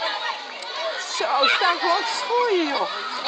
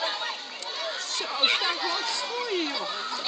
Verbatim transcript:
Zo, staan gewoon te schooien, joh.